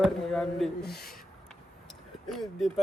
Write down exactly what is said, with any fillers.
Nih mandi.